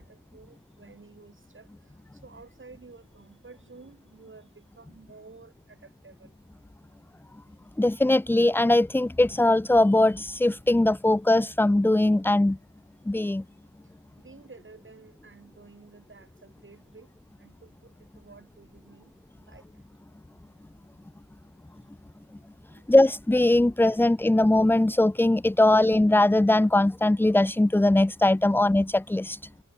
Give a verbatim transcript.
the few when you step so outside your comfort zone, you have become more adaptable. Definitely, and I think it's also about shifting the focus from doing and being. Being rather than and doing that's a great way and to put it. What do we mean? Like, Just being present in the moment, soaking it all in rather than constantly rushing to the next item on a checklist.